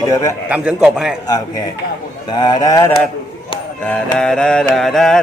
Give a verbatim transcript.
เดี๋ยวทำเสียงกบให้โอเคดาดาดาดาดาดาดา